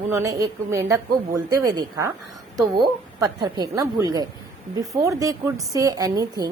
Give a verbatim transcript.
उन्होंने एक मेंढक को बोलते हुए देखा तो वो पत्थर फेंकना भूल गए। Before they could say anything